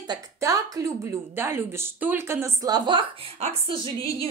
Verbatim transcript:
Так, так люблю, да, любишь только на словах, а, к сожалению,